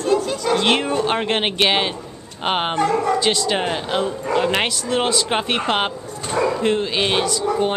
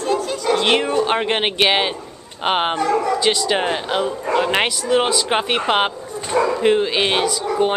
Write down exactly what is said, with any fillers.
You are going to get um, just a, a, a nice little scruffy pup who is going